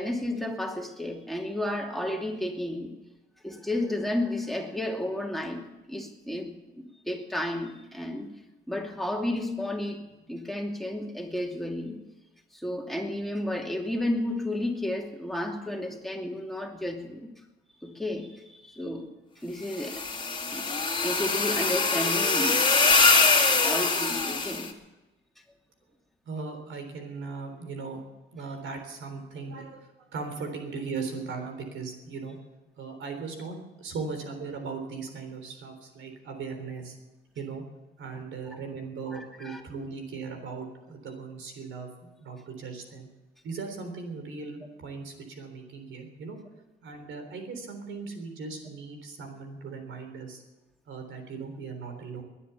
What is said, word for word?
Awareness is the first step, and you are already taking. Stress doesn't disappear overnight. It take time, and but how we respond it, it can change uh, gradually. So, and remember, everyone who truly cares wants to understand you, not judge you. Okay, so this is basically understanding all things. Okay. Uh, I can, uh, you know, uh, that's something comforting to hear, Sultana, because, you know, uh, I was not so much aware about these kind of stuffs like awareness, you know, and uh, remember to truly care about the ones you love, not to judge them. These are something real points which you are making here, you know, and uh, I guess sometimes we just need someone to remind us uh, that, you know, we are not alone.